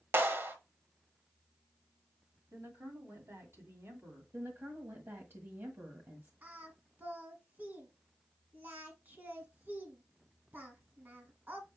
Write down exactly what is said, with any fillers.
Then the colonel went back to the emperor. Then the colonel went back to the emperor and said, Apple seed, like your seed, boss man.